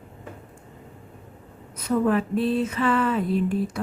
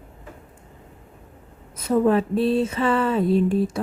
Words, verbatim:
สวัสดีค่ะยินดีต้อน